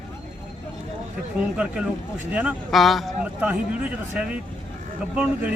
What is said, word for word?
ਤੇ ਫੋਨ ਕਰਕੇ ਲੋਕ ਪੁੱਛਦੇ ਆ ਨਾ ਹਾਂ ਮੈਂ ਤਾਂ ਹੀ ਵੀਡੀਓ 'ਚ ਦੱਸਿਆ ਵੀ ਗੱਭਣ ਨੂੰ